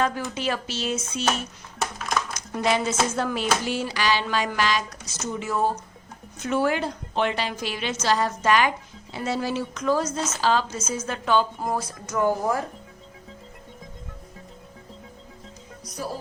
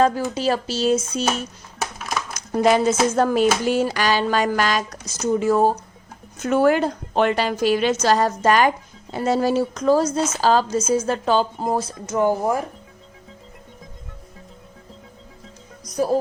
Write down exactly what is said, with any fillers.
Beauty, a P A C. Then this is the Maybelline and my MAC Studio Fluid, all time favorite, so I have that. And then when you close this up, this is the topmost drawer. So